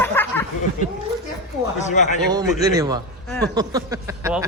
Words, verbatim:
เจ็บปวดโอ้มึงขึ้นนี่วะ